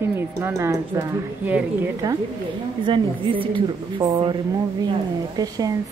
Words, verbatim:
is known as uh, hair getter. This one is used to, for removing uh, patients